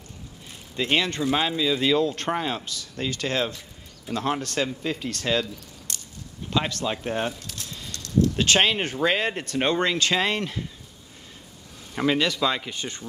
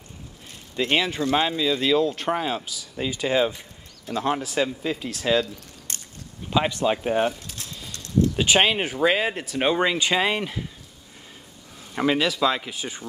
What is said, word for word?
The ends remind me of the old Triumphs. They used to have, in the Honda seven fifties, had pipes like that. The chain is red. It's an O-ring chain. I mean, this bike is just